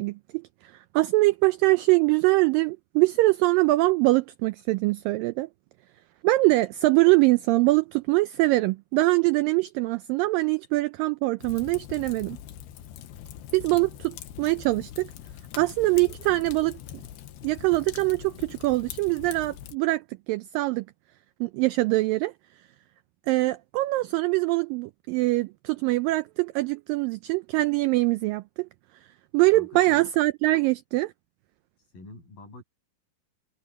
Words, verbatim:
gittik. Aslında ilk başta her şey güzeldi. Bir süre sonra babam balık tutmak istediğini söyledi. Ben de sabırlı bir insanım. Balık tutmayı severim. Daha önce denemiştim aslında ama hani hiç böyle kamp ortamında hiç denemedim. Biz balık tutmaya çalıştık. Aslında bir iki tane balık yakaladık ama çok küçük olduğu için biz de rahat bıraktık geri. Saldık yaşadığı yere. Ee, ondan sonra biz balık e, tutmayı bıraktık. Acıktığımız için kendi yemeğimizi yaptık. Böyle Kanka bayağı senin saatler geçti. senin baba